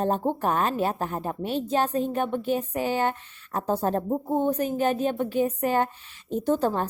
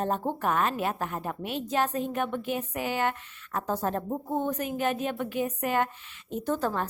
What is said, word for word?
lakukan ya terhadap meja sehingga bergeser atau terhadap buku sehingga dia bergeser, itu termasuk